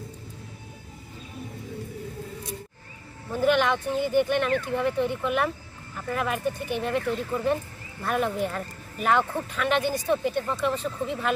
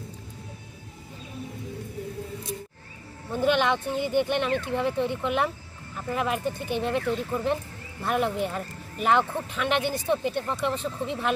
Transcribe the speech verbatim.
বন্ধুরা লাউ চিংড়ি দেখলেন আমি কিভাবে তৈরি করলাম, আপনারা বাড়িতে ঠিক এইভাবে তৈরি করবেন, ভালো লাগবে। আর লাউ খুব ঠান্ডা জিনিস তো পেটের পক্ষে অবশ্য খুবই ভালো।